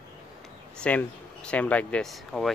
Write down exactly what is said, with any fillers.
same same like this over